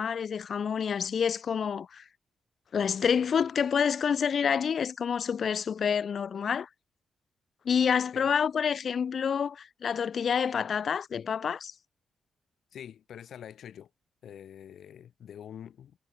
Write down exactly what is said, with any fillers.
bares de jamón y así es como la street food que puedes conseguir allí es como súper, súper normal. ¿Y has Ok. probado, por ejemplo, la tortilla de patatas, de papas? Sí, pero esa la he hecho yo. eh, de un,